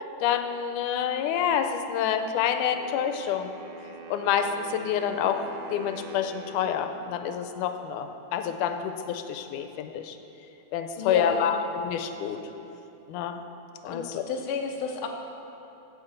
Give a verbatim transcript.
Dann, äh, ja, es ist 'ne kleine Enttäuschung. Und meistens sind die ja dann auch dementsprechend teuer. Und dann ist es noch 'ne also, dann tut's richtig weh, finde ich, wenn's teuer war Ja. und nicht gut, ne? Und Also deswegen ist das a